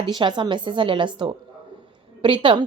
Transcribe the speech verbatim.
दिशाचा message आलेला असतो. प्रीतम